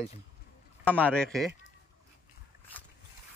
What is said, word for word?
Tama reke.